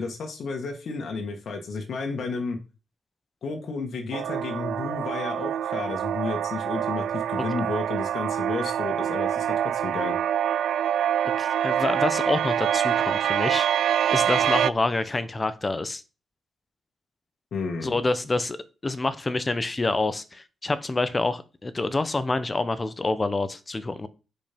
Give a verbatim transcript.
Das hast du bei sehr vielen Anime-Fights. Also ich meine, bei einem Goku und Vegeta gegen Buu war ja auch klar, dass Buu jetzt nicht ultimativ gewinnen wird und das ganze Verse tot ist, aber es ist ja trotzdem geil. Okay. Was auch noch dazu kommt für mich, ist, dass Mahoraga kein Charakter ist. Hm. So, das, das, das macht für mich nämlich viel aus. Ich habe zum Beispiel auch, du, du hast doch, meine ich, auch mal versucht, Overlord zu gucken.